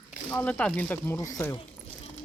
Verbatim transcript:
No ale tak, więc tak mu rozseją.